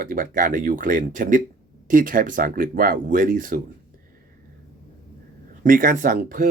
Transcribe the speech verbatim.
ปฏิบัติการในยูเครนชนิดที่ใช้ภาษาอังกฤษว่า very soon มีการสั่งเพิ่ม